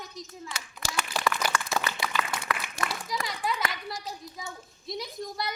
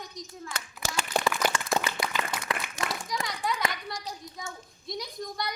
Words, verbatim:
तिचे राष्ट्रमाता राजमाता जिजाऊ जिने शिवबाला